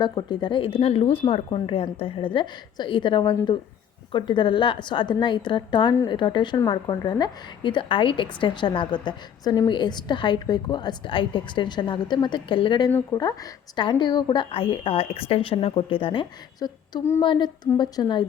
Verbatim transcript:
ಕೂಡ ಕೊಟ್ಟಿದ್ದಾರೆ. ಇದನ್ನು ಲೂಸ್ ಮಾಡಿಕೊಂಡ್ರಿ ಅಂತ ಹೇಳಿದ್ರೆ ಸೊ ಈ ಥರ ಒಂದು ಕೊಟ್ಟಿದ್ದಾರಲ್ಲ, ಸೊ ಅದನ್ನು ಈ ಥರ ಟರ್ನ್ ರೊಟೇಷನ್ ಮಾಡಿಕೊಂಡ್ರೆ ಅಂದರೆ ಇದು ಹೈಟ್ ಎಕ್ಸ್ಟೆನ್ಷನ್ ಆಗುತ್ತೆ. ಸೊ ನಿಮಗೆ ಎಷ್ಟು ಹೈಟ್ ಬೇಕು ಅಷ್ಟು ಹೈಟ್ ಎಕ್ಸ್ಟೆನ್ಷನ್ ಆಗುತ್ತೆ. ಮತ್ತು ಕೆಳಗಡೆನೂ ಕೂಡ ಸ್ಟ್ಯಾಂಡಿಗೂ ಕೂಡ ಐ ಎಕ್ಸ್ಟೆನ್ಷನ್ನ ಕೊಟ್ಟಿದ್ದಾನೆ. ಸೊ ತುಂಬ ಅಂದರೆ ತುಂಬ ಚೆನ್ನಾಗಿದೆ.